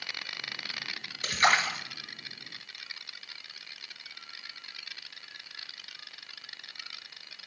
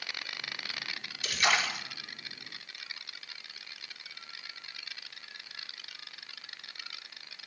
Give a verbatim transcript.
(no speech)